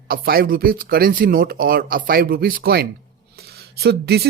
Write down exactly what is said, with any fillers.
a five rupees currency note or a five rupees coin. So this is